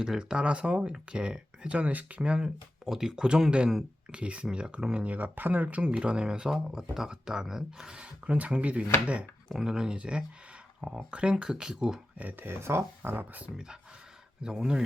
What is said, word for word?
를 따라서 이렇게 회전을 시키면 어디 고정된 게 있습니다. 그러면 얘가 판을 쭉 밀어내면서 왔다 갔다 하는 그런 장비도 있는데, 오늘은 이제 어, 크랭크 기구에 대해서 알아봤습니다. 그래서 오늘